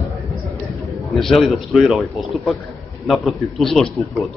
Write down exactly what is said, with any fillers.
ne želi da opstruira ovaj postupak, naprotiv, tužilaštvo upravo to